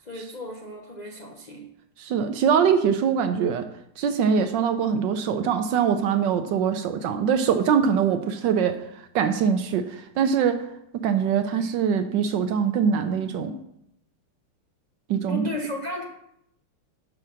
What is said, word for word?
所以做的时候特别小心。是的，提到立体书，我感觉之前也刷到过很多手账，虽然我从来没有做过手账，对手账可能我不是特别感兴趣，但是我感觉它是比手账更难的一种一种。嗯，对手账